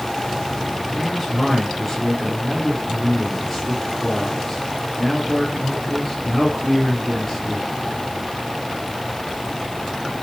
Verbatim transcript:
Anne's mind was like a night of moons with clouds, now dark and hopeless, now clear and dense.